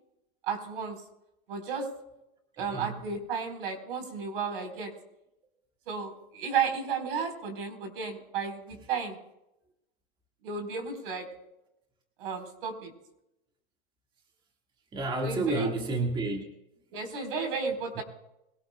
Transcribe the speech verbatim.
at once, but just um at a time, like once in a while I get. So it can it can be hard for them, but then by the time they would be able to like um stop it. Yeah, I So would say it's we are on very the same page. yeah, so it's very very important.